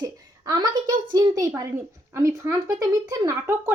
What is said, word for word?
আমাকে কেউ চিনতেই পারেনি। আমি ফাঁদ পেতে মিথ্যে নাটক